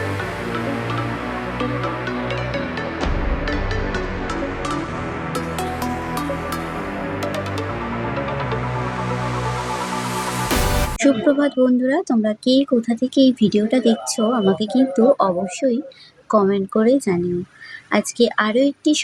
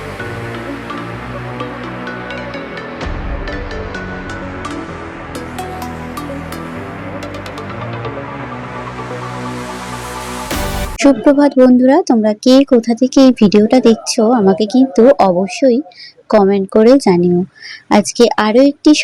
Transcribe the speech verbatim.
সুপ্রভাত বন্ধুরা, তোমরা কে কোথা থেকে এই ভিডিওটা দেখছো আমাকে কিন্তু অবশ্যই কমেন্ট করে জানিও। আজকে আরো একটি